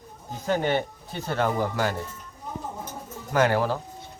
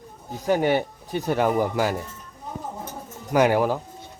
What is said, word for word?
ဒီဆက်နဲ့ချစ်ဆက်တာကမှန်တယ်မှန်တယ်ဗောနော်